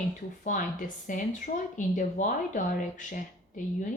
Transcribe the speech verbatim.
to find the centroid in the y direction. The unit